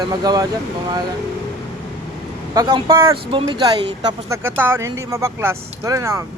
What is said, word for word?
magawa dyan, bumaga. Pag ang parts bumigay tapos nagkataon hindi mabaklas, tuloy na